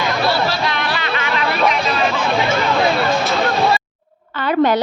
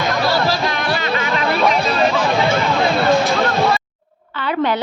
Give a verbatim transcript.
আর মেলা